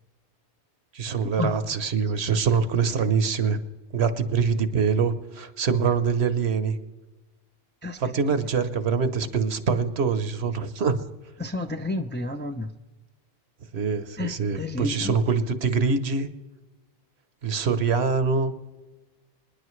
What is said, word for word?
Ci sono le razze, sì, ce ne sono alcune stranissime. Gatti privi di pelo, sembrano degli alieni. Fatti Caspita, una ricerca, veramente spe- spaventosi sono. sono terribili, madonna. Sì, sì, sì. Poi ci sono Terribili. quelli tutti grigi, il soriano.